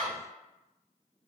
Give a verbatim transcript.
(no speech)